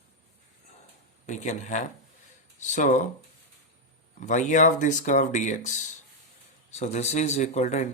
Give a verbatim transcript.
we can have. So y of this curve dx, so this is equal to